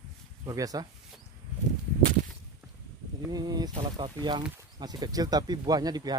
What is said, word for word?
luar biasa. Ini salah satu yang masih kecil tapi buahnya dipelihara.